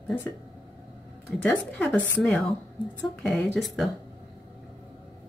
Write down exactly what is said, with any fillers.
Does it? It doesn't have a smell. It's okay. Just the